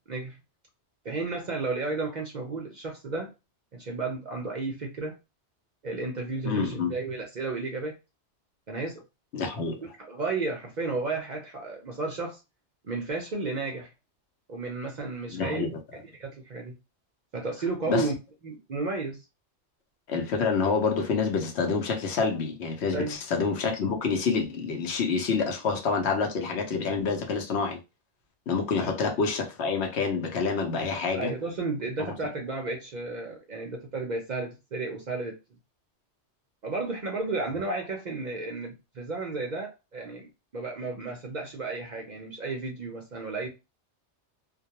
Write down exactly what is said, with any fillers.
نجح. في حين مثلا لو الاي اي ده ما كانش موجود، الشخص ده ما كانش هيبقى عنده اي فكره الانترفيوز هتمشي ازاي وايه الاسئله وايه الاجابات، كان هيسقط. ده حقيقي. غير حرفيا، هو غير حياه مسار شخص من فاشل لناجح، ومن مثلا مش هايل يعني جات له الحاجه دي، فتاثيره قوي ومميز. الفكره ان هو برضو في ناس بتستخدمه بشكل سلبي، يعني في ناس بتستخدمه بشكل ممكن يسيء يسيء لاشخاص. طبعا انت عارف دلوقتي الحاجات اللي بيتعمل بيها الذكاء الاصطناعي، انه ممكن يحط لك وشك في اي مكان بكلامك باي حاجه. يعني توصل الداتا بتاعتك بقى ما بقتش، يعني الداتا بتاعتك بقت سهله تتسرق وسهله. وبرضه احنا برضه عندنا وعي كافي ان ان في زمن زي ده يعني ما ما صدقش بقى اي حاجه، يعني مش اي فيديو مثلا ولا اي